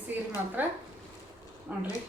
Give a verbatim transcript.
ಸೀರೆ ಮಾತ್ರ ನೋಡ್ರಿ